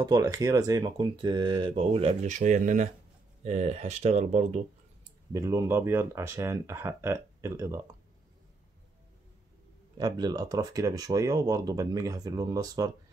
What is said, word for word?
الخطوة الأخيرة زي ما كنت بقول قبل شوية إن أنا هشتغل برضو باللون الأبيض عشان أحقق الإضاءة قبل الأطراف كده بشوية، وبرضو بدمجها في اللون الأصفر